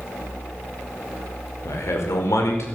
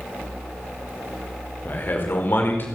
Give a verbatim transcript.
I have no money to